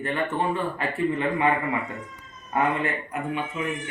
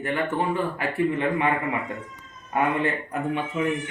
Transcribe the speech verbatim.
ಇದೆಲ್ಲ ತೊಗೊಂಡು ಅಕ್ಕಿ ಮಿಲ್ಲಲ್ಲಿ ಮಾರಾಟ ಮಾಡ್ತಾರೆ. ಆಮೇಲೆ ಅದು ಮತ್ತೆ